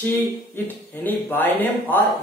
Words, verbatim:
she, it, any by name or